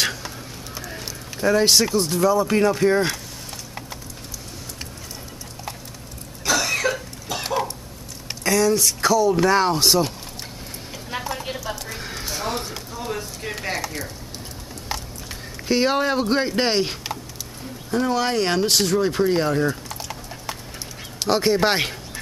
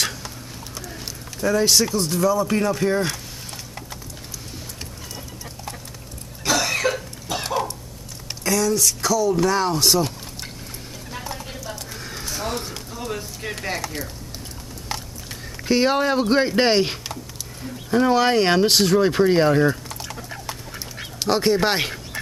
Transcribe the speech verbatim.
That icicle's developing up here. And it's cold now, so. I'm not going to get a buffer. Oh, let's get back here. Okay, y'all have a great day. I know I am. This is really pretty out here. Okay, bye.